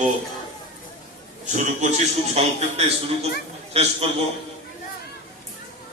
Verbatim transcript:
শুরু করছি, খুব সংক্ষেপে শুরু শেষ করবো।